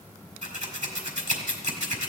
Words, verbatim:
(no speech)